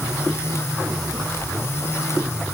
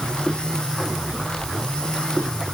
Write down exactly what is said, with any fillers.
(no speech)